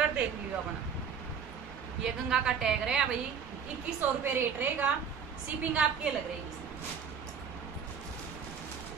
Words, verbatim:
देख लियो अपना, ये गंगा का टैग रहा भाई, इक्कीस सौ रुपये रेट रहेगा, शिपिंग आपकी अलग रहेगी।